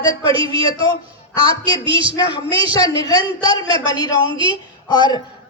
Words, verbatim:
आदत पड़ी हुई है तो आपके बीच में हमेशा निरंतर मैं बनी रहूंगी और